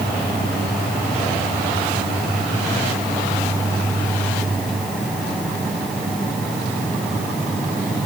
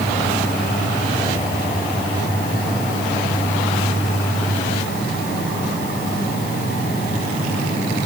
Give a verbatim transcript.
(no speech)